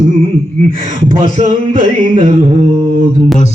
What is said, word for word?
పసందైన రోజు